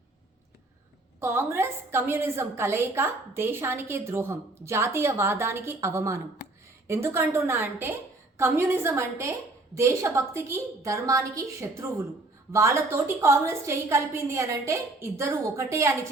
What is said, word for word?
Congress communism కలయిక దేశానికి ద్రోహం, జాతీయవాదానికి అవమానం. ఎందుకంటున్నా అంటే కమ్యూనిజం అంటే దేశభక్తికి ధర్మానికి శత్రువులు. వాళ్ళతోటి కాంగ్రెస్ చేయి కలిపింది అని అంటే ఇద్దరు ఒకటే అని